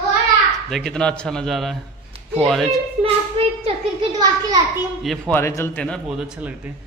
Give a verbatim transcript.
देख कितना अच्छा नजारा है। फुहारे मैं आपको एक चक्कर के दबा के लाती हूँ। ये फुहारे चलते हैं ना, बहुत अच्छे लगते हैं।